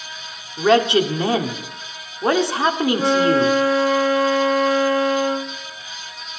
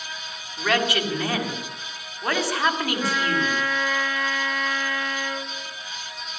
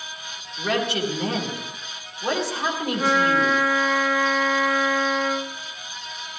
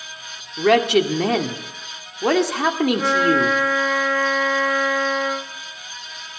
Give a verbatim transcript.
Wretched men, what is happening to you?